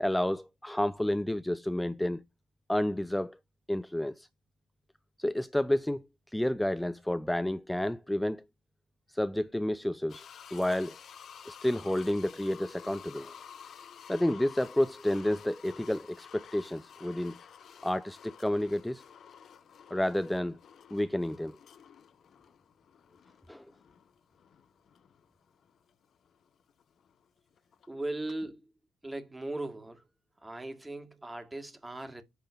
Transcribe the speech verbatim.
allows harmful individuals to maintain undeserved influence. So, establishing clear guidelines for banning can prevent subjective misuses while still holding the creators accountable. I think this approach strengthens the ethical expectations within artistic communities rather than weakening them. Well, like moreover, I think artists are